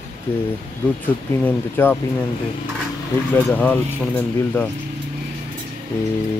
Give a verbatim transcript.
ते दूध शुद्ध पीने ते चाह पीने ते एक बैदा हाल सुनते दिल दा ते